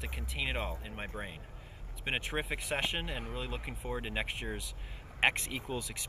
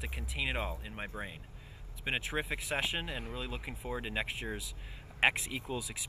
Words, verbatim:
to contain it all in my brain. It's been a terrific session and really looking forward to next year's X equals experience.